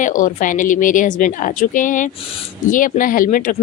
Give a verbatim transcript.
और फाइनली मेरे हस्बैंड आ चुके हैं। ये अपना हेलमेट रखना